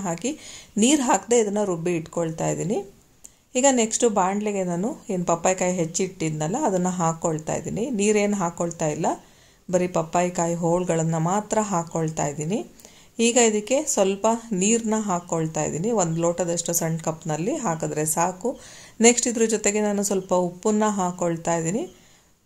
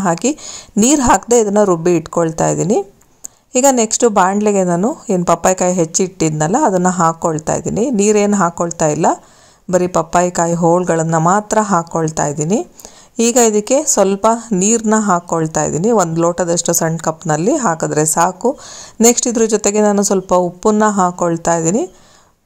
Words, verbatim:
ಹಾಕಿ ನೀರು ಹಾಕದೆ ಇದನ್ನು ರುಬ್ಬಿ ಇಟ್ಕೊಳ್ತಾ ಇದ್ದೀನಿ. ಈಗ ನೆಕ್ಸ್ಟು ಬಾಣಲೆಗೆ ನಾನು ಏನು ಪಪ್ಪಾಯಿಕಾಯಿ ಹೆಚ್ಚಿಟ್ಟಿದ್ನಲ್ಲ ಅದನ್ನು ಹಾಕ್ಕೊಳ್ತಾ ಇದ್ದೀನಿ. ನೀರೇನು ಹಾಕ್ಕೊಳ್ತಾ ಇಲ್ಲ, ಬರೀ ಪಪ್ಪಾಯಿಕಾಯಿ ಹೋಳುಗಳನ್ನು ಮಾತ್ರ ಹಾಕ್ಕೊಳ್ತಾ ಇದ್ದೀನಿ. ಈಗ ಇದಕ್ಕೆ ಸ್ವಲ್ಪ ನೀರನ್ನ ಹಾಕ್ಕೊಳ್ತಾ ಇದ್ದೀನಿ. ಒಂದು ಲೋಟದಷ್ಟು ಸಣ್ಣ ಕಪ್ನಲ್ಲಿ ಹಾಕಿದ್ರೆ ಸಾಕು. ನೆಕ್ಸ್ಟ್ ಇದ್ರ ಜೊತೆಗೆ ನಾನು ಸ್ವಲ್ಪ ಉಪ್ಪನ್ನು ಹಾಕ್ಕೊಳ್ತಾ ಇದ್ದೀನಿ.